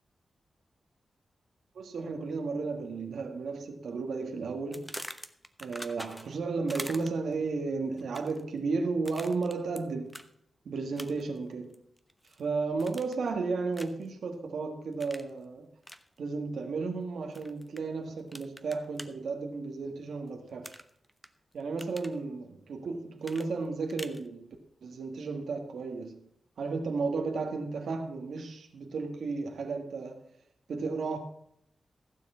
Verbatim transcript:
بص احنا كلنا مرينا بال- بنفس التجربة دي في الأول. آه، خصوصا لما يكون مثلا ايه عدد كبير وأول مرة تقدم برزنتيشن وكده. فالموضوع سهل يعني، وفي شوية خطوات كده لازم تعملهم عشان تلاقي نفسك مرتاح وانت بتقدم برزنتيشن وما تخافش. يعني مثلا تكون تكون مثلا مذاكر البرزنتيشن بتاعك كويس. عارف انت الموضوع بتاعك انت فاهمه، مش بتلقي حاجة انت بتقراها.